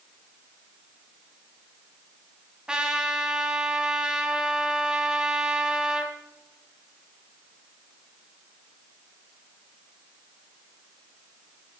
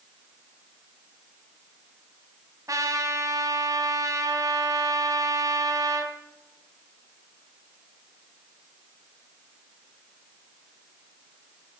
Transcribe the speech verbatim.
(no speech)